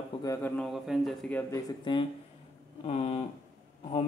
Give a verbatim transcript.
आपको क्या करना होगा फ्रेंड्स, जैसे कि आप देख सकते हैं होम